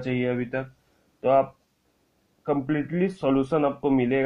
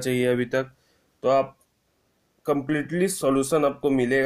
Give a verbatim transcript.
चाहिए अभी तक, तो आप कंप्लीटली सॉल्यूशन आपको मिलेगा।